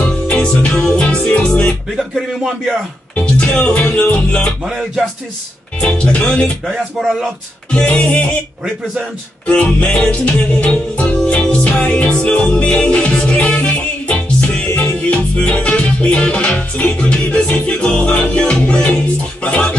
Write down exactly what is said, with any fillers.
It's a no one seems like. Big up Kerry Mwambia. Manel Justice. Like money. Diaspora Locked. Hey. Represent. From man to man. Despite no mystery. Say you hurt me. So it could be best if you go on your ways. My heart